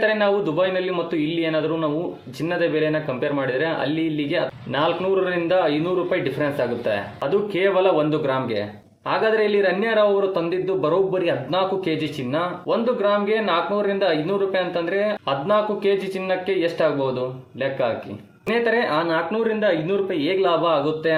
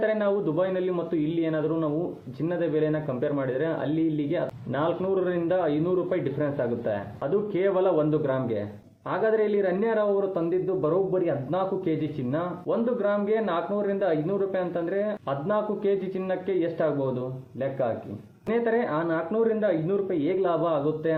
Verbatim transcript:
ನಾವು ದುಬೈನಲ್ಲಿ ಮತ್ತು ಇಲ್ಲಿ ಏನಾದರೂ ನಾವು ಚಿನ್ನದ ಬೆಲೆನ ಕಂಪೇರ್ ಮಾಡಿದರೆ ಅಲ್ಲಿ ಇಲ್ಲಿಗೆ ನಾಲ್ಕುನೂರರಿಂದ ಐನೂರು ರೂಪಾಯಿ ಡಿಫರೆನ್ಸ್ ಆಗುತ್ತೆ, ಅದು ಕೇವಲ ಒಂದು ಗ್ರಾಮ್ಗೆ. ಹಾಗಾದ್ರೆ ಇಲ್ಲಿ ರಣ್ಯರಾವ್ ಅವರು ತಂದಿದ್ದು ಬರೋಬ್ಬರಿ ಹದಿನಾಲ್ಕು ಕೆಜಿ ಚಿನ್ನ. ಒಂದು ಗ್ರಾಮ್ಗೆ ನಾಲ್ಕುನೂರರಿಂದ ಐನೂರು ರೂಪಾಯಿ ಅಂತಂದ್ರೆ ಹದಿನಾಲ್ಕು ಕೆಜಿ ಚಿನ್ನಕ್ಕೆ ಎಷ್ಟಾಗಬಹುದು ಲೆಕ್ಕ ಹಾಕಿ ಸ್ನೇಹಿತರೆ. ಆ ನಾಲ್ಕುನೂರರಿಂದ ಐನೂರು ರೂಪಾಯಿ ಹೇಗೆ ಲಾಭ ಆಗುತ್ತೆ